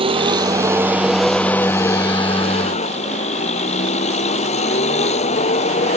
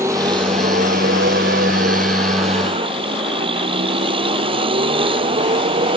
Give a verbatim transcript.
(no speech)